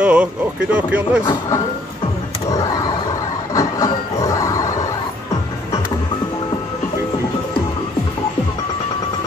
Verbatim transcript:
Oh, okie dokie on this.